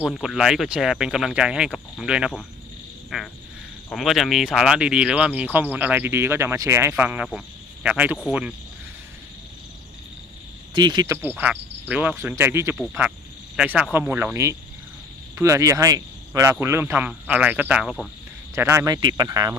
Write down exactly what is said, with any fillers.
คนกดไลค์กดแชร์เป็นกำลังใจให้กับผมด้วยนะผมอ่าผมก็จะมีสาระดีๆหรือว่ามีข้อมูลอะไรดีๆก็จะมาแชร์ให้ฟังครับผมอยากให้ทุกคนที่คิดจะปลูกผักหรือว่าสนใจที่จะปลูกผักได้ทราบข้อมูลเหล่านี้เพื่อที่จะให้เวลาคุณเริ่มทำอะไรก็ตามครับผมจะได้ไม่ติดปัญหา